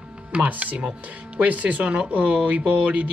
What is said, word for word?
massimo. Questi sono uh, i poli di